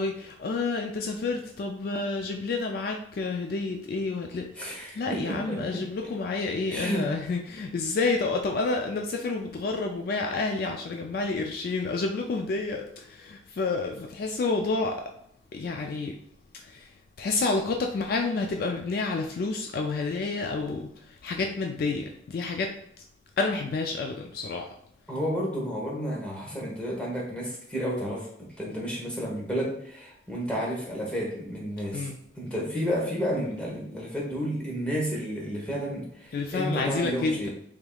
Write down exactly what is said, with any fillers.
اه انت سافرت، طب آه، جيب لنا معاك هدية ايه وهات لنا. لا يا عم، اجيب لكم معايا ايه انا؟ ازاي؟ طب, طب انا انا مسافر ومتغرب وبايع اهلي عشان اجمع لي قرشين اجيب لكم هدية؟ ف... فتحس الموضوع يعني، تحس علاقاتك معاهم هتبقى مبنية على فلوس او هدايا او حاجات مادية. دي حاجات انا ما بحبهاش ابدا بصراحة. هو برضه ما هو برضه يعني على حسب. انت دلوقتي عندك ناس كتير قوي تعرف، انت انت ماشي مثلا من البلد وانت عارف الافات من الناس. امم انت في بقى في بقى من الالافات دول الناس اللي اللي فعلا اللي فعلا انت ما عايزينك عندهمش. جدا.